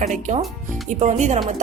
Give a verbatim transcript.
கிடைக்கும். இப்போ வந்து இதை நம்ம